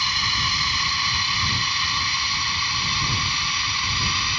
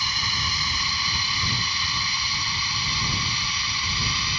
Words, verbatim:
(no speech)